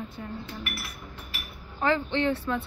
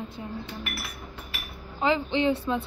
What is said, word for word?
चाहिँ हामी खानुहुन्छ अब उयसमा